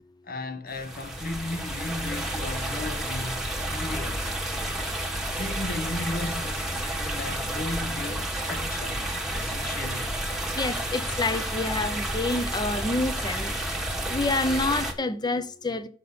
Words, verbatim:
and a completely unique world in experience. Seeing the universe in a whole new perspective, appreciate it. Yes, it's like we have gained a new sense. We are not uh, just uh,